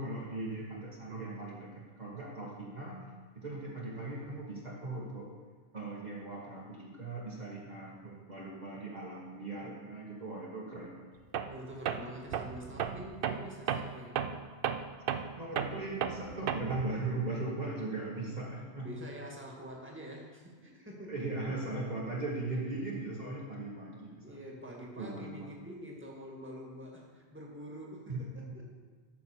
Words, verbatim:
kalau di Pantai Sanur yang paling dekat. Kalau nggak tahu Vina, itu nanti pagi-pagi kamu bisa tuh untuk eh, nyewa perahu juga, bisa lihat lumba-lumba di alam liarnya gitu. Wah, itu keren banget. Oh, itu keren banget ya, sama snorkeling. Itu bisa snorkeling. Snorkeling bisa tuh, berenang lumba-lumba juga bisa. Bisa ya, asal kuat aja ya. Iya, asal kuat aja, dingin-dingin ya soalnya pagi-pagi bisa Iya, pagi-pagi renang. dingin-dingin tuh sama lumba-lumba berburu.